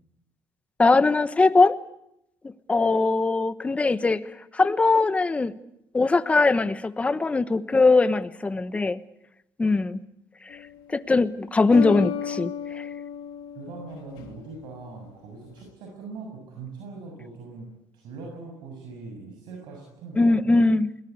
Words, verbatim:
나는 한 세 번? 어 근데 이제 한 번은 오사카에만 있었고 한 번은 도쿄에만 있었는데 음 어쨌든 가본 적은 있지. 그러면은 우리가 거기서 축제 끝나고 근처에서도 좀 둘러볼 곳이 있을까 음 싶은데 음.